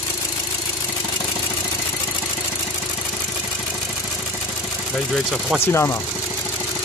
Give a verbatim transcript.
Là, il doit être sur trois cylindres.